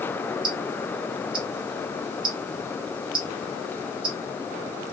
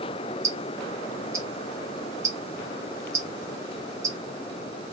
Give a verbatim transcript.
(no speech)